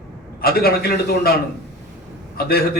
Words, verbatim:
അത് കണക്കിലെടുത്തുകൊണ്ടാണ് അദ്ദേഹത്തിന്